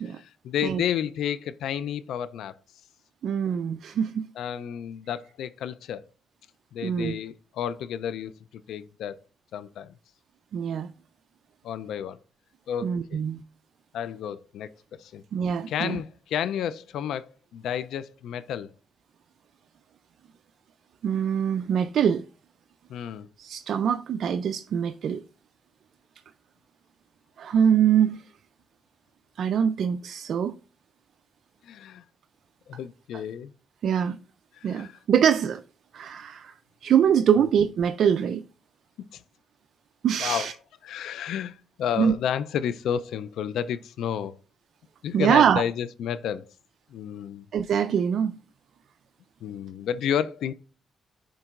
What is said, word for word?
Yeah. They Thank. they will take a tiny power naps, Mm. and that's their culture. They Mm. they all together used to take that sometimes Yeah. one by one. Okay, Mm. I'll go next question. Yeah. Yeah. Can can your stomach digest metal? Mm, metal. Hmm. Stomach digest metal. Hmm. I don't think so. Okay. Yeah. Yeah. Because humans don't eat metal, right? Wow. Uh, the answer is so simple that it's no. You cannot Yeah. digest metals. Hmm. Exactly. No. Hmm. But you are think.